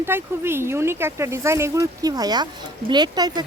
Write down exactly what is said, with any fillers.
এটাই খুবই ইউনিক একটা ডিজাইন। এগুলো কি ভাইয়া ব্লেড টাইপের